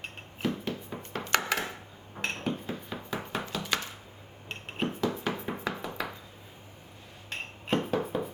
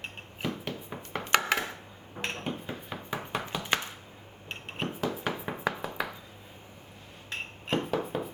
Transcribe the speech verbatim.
(no speech)